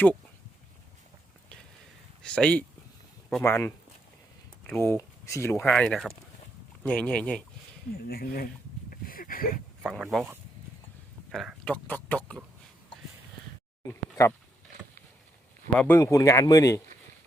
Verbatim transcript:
จุไซส์ประมาณโลสี่โลห้านี่นะครับใหญ่ใหญ่ใหญ่ฝั่งมันบ้องนะจอกจอกจอกอยู่ครับมาเบิ้งผลงานมือนี่